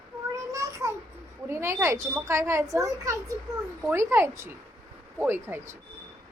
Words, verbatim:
पुरी नाही खायची. पुरी नाही खायची, मग काय खायचं? पोळी खायची. पोळी खायची. पोळी खायची.